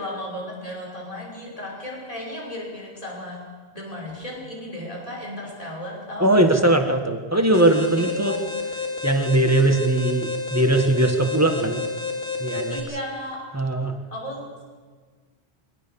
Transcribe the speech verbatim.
Lama banget nggak nonton lagi, terakhir kayaknya yang mirip-mirip sama The Martian ini deh, apa, Interstellar, tahu? Oh, Interstellar tahu tuh. Aku juga baru nonton itu yang dirilis di dirilis di bioskop ulang kan di IMAX. Iya. Uh, aku